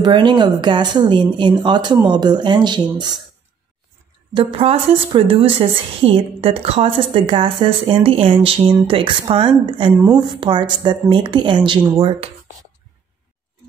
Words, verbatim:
burning of gasoline in automobile engines. The process produces heat that causes the gases in the engine to expand and move parts that make the engine work.